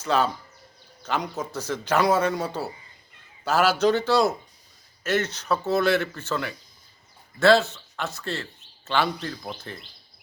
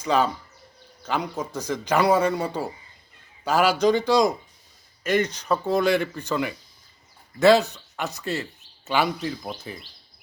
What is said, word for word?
ইসলাম কাম করতেছে জানোয়ারের মতো, তারা জড়িত এই সকলের পিছনে। দেশ আজকে ক্লান্তির পথে।